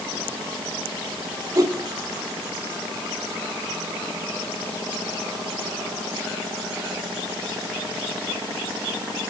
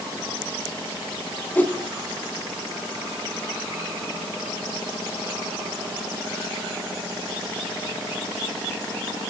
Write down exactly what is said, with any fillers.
(no speech)